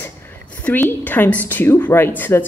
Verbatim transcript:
three times two, right? So that's